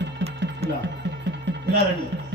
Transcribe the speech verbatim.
ఇలా ఇలా రండి.